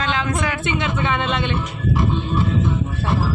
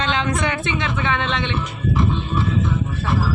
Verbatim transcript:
सिंगरचं गाणं लागले.